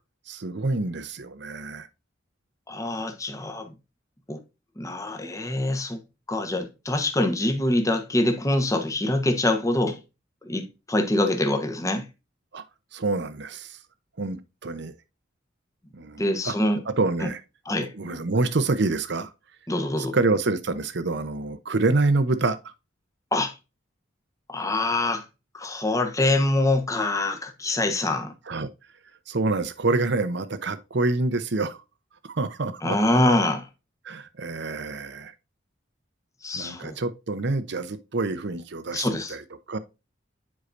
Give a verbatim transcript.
すごいんですよね。ああ、じゃあ、おなええ、そっか、じゃあ、確かにジブリだけでコンサート開けちゃうほど、いっぱい手掛けてるわけですね。あ、そうなんです。ほんとに。うん。で、あ、そのあとね、うん、はい。ごめんなさい、もう一つだけいいですか？どうぞどうぞ。すっかり忘れてたんですけど、あの、紅の豚。あ、ああ、これもか、か鬼才さん。はい。そうなんです。これがね、またかっこいいんですよ。ああ。ええ。なんかちょそう。っとね、ジャズっぽい雰囲気を出してみたそうです。りとか。